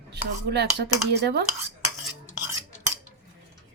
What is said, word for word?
সবগুলো একসাথে দিয়ে দেব।